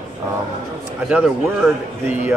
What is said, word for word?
Um, another word, the